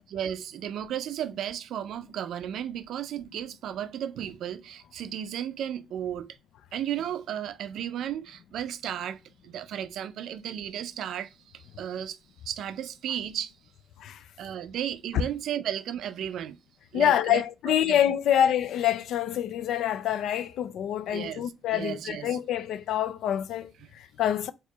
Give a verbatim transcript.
Yes, democracy is the best form of government because it gives power to the people. Citizen can vote, and you know, uh, everyone will start. The, for example, if the leaders start uh, start the speech, uh, they even say welcome everyone. Yeah, Like let's like free welcome. and fair e- elections, citizens have the right to vote and choose Yes, their yes, yes. representative without consent, consent.